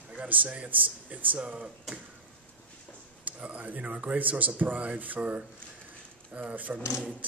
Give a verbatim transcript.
I got to say, it's it's a uh, uh, you know a great source of pride for uh, for me